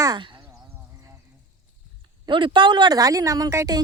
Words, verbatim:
एवढी पाऊलवाढ झाली ना मग काय टेन्शन